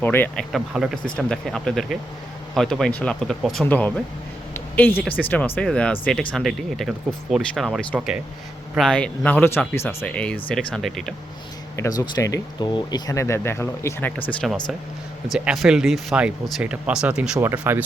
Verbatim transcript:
পরে একটা ভালো একটা সিস্টেম দেখে আপনাদেরকে, হয়তো বা ইনশাল্লাহ আপনাদের পছন্দ হবে। তো এই যে একটা সিস্টেম আছে জেড এক্স হান্ড্রেডটি, এটা কিন্তু খুব পরিষ্কার, আমার স্টকে প্রায় না হলেও চার পিস আছে এই জেড এক্স হান্ড্রেডটিটা, এটা জুক্স টেনটি। তো এখানে দেখালো এখানে একটা সিস্টেম আছে যে এফ এল ডি ফাইভ হচ্ছে, এটা পাঁচ হাজার তিনশো ওয়াটের ফাইভ